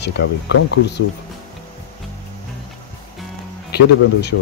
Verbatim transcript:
ciekawych konkursów. Kiedy będą się